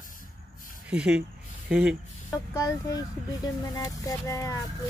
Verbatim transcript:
तो कल से इस वीडियो में मेहनत कर रहे हैं आप।